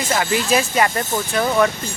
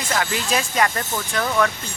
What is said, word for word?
अभी जस्ट यहाँ पे पहुँचा और